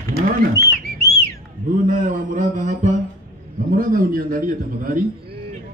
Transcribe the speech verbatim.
Unaona? Huyu naye wa Muratha hapa. Wa Muratha uniangalie tafadhali.